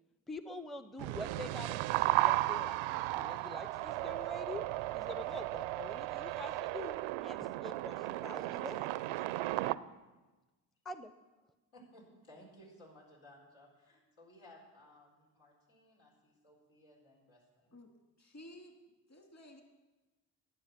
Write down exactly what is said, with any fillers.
People will do what they gotta do. If he likes this young lady, he's gonna go. The only thing he has to do is get personality with him. I know. Thank you so much, Adanja. So we have um, Martine, I see Sophia, then Breslin. She, this lady,